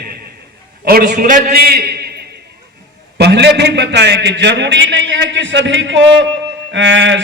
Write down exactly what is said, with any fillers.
और सूरज जी पहले भी बताए कि जरूरी नहीं है कि सभी को आ,